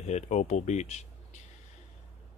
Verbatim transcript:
hit Opal Beach.